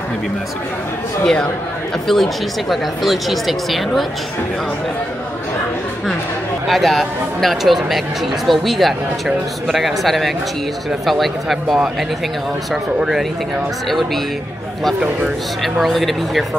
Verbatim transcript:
Maybe messy. Yeah, a Philly cheesesteak, like a Philly cheesesteak sandwich. Um, hmm. I got nachos and mac and cheese. Well, we got nachos, but I got a side of mac and cheese because I felt like if I bought anything else or if I ordered anything else, it would be leftovers, and we're only going to be here for